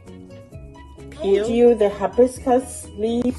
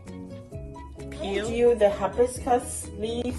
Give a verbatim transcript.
Peel the hibiscus leaf